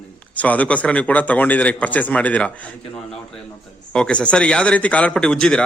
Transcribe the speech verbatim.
So ಅದಕ್ಕೋಸ್ಕರ ನೀವು ಕೂಡ ತಗೊಂಡಿದ್ದೀರಾ, ಪರ್ಚೇಸ್ ಮಾಡಿದ್ದೀರಾ? Okay sir. ಸರ್ ಯಾವ್ದೇ ರೀತಿ ಕಾಲರ್ ಪಟ್ಟಿ ಉಜ್ಜಿದ್ದೀರಾ?